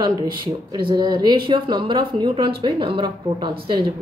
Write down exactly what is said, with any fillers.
ratio. It is a ratio of number of neutrons by number of protons.